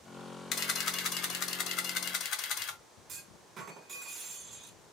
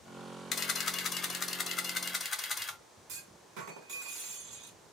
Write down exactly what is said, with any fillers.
(no speech)